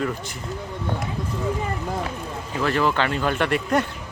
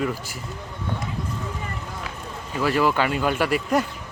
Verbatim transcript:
বেরোচ্ছি এবার যাবো কার্নিভালটা দেখতে।